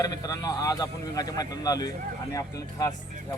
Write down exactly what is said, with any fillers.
मित्रांनो, आज आपण विंगाच्या मैदानात आलोय आणि आपल्याला खास या